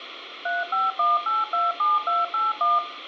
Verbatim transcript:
(no speech)